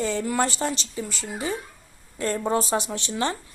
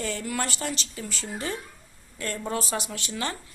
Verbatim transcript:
e, bir maçtan çıktım şimdi. E, Brawl Stars maçından.